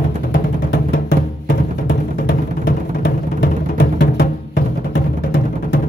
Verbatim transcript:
(no speech)